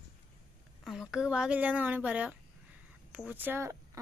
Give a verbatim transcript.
നമുക്ക് ഭാഗമില്ല എന്ന് വേണമെങ്കിൽ പറയാം. പൂച്ച